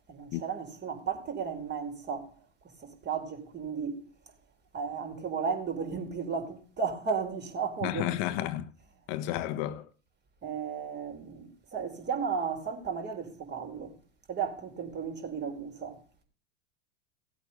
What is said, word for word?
e non c'era nessuno, a parte che era immensa questa spiaggia e quindi eh, anche volendo per riempirla tutta, diciamo che Eh, certo. eh, sa- si chiama Santa Maria del Focallo ed è appunto in provincia di Ragusa.